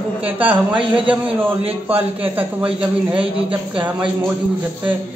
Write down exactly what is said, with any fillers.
वो कहता हमारी है जमीन और लेखपाल कहता तुम्हारी जमीन है ही नहीं, जबकि हमारी मौजूद है।